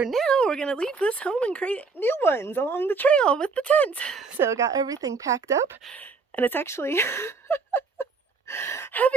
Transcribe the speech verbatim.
For now, we're going to leave this home and create new ones along the trail with the tent. So I got everything packed up, and it's actually heavy.